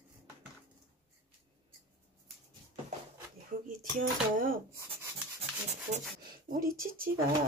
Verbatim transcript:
흙이 튀어서요. 우리 치치가